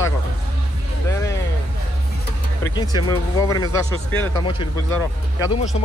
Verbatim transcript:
Так вот. Прикиньте, мы вовремя с Дашей успели, там очередь, будь здоров. Я думаю, что